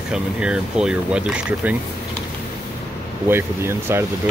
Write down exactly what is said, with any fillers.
Come in here and pull your weather stripping away from the inside of the